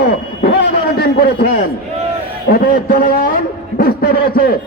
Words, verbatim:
ভয়ানক মিটিং করেছেন। এদের জনগণ বুঝতে পেরেছে